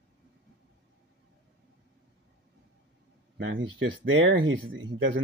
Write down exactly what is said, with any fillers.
Now he's just there. He's he doesn't